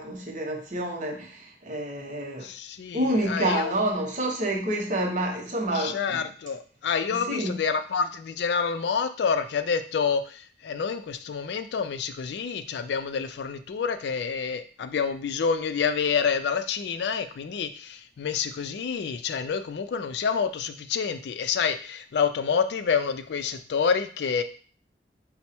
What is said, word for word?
considerazione eh, sì, unica, ah, no? Non so se è questa, ma insomma... Certo. Ah, io ho sì. visto dei rapporti di General Motors che ha detto eh, noi in questo momento, messi così, cioè abbiamo delle forniture che abbiamo bisogno di avere dalla Cina e quindi messi così, cioè noi comunque non siamo autosufficienti. E sai, l'automotive è uno di quei settori che